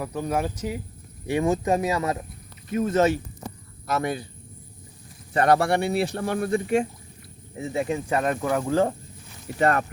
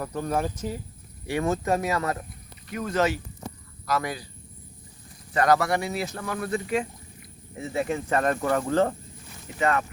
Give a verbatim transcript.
প্রথম জানাচ্ছি এই মুহূর্তে আমি আমার কিউজয় আমের চারা বাগানে নিয়ে আসলাম আপনাদেরকে। এই যে দেখেন চারার গোড়াগুলো, এটা